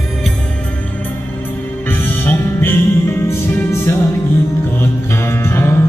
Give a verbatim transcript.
(no speech)